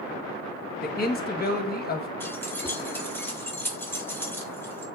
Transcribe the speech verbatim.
The instability of